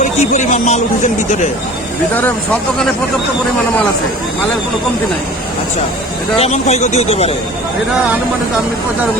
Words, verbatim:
কি পরিমাণ মাল উঠেছেন ভিতরে? ভিতরে সব দোকানে পর্যাপ্ত পরিমাণে মাল আছে, মালের কোনো কমতি নাই। আচ্ছা, এটা কেমন ক্ষয়ক্ষতি হতে পারে? এটা আনুমানিক আমি পঁচাত্তর